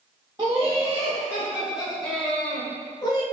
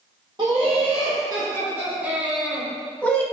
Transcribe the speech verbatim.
(no speech)